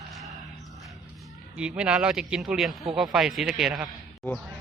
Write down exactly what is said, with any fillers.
อีกไม่นานเราจะกินทุเรียนภูเขาไฟศรีสะเกษนะครับ